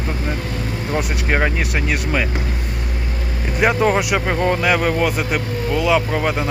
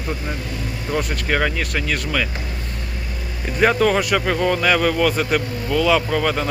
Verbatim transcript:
Тут трошечки раніше, ніж ми. І для того, щоб його не вивозити, була проведена